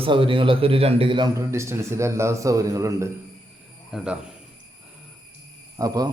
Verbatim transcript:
സൗകര്യങ്ങളൊക്കെ ഒരു രണ്ട് കിലോമീറ്റർ ഡിസ്റ്റൻസിൽ എല്ലാ സൗകര്യങ്ങളും ഉണ്ട് കേട്ടോ. അപ്പോൾ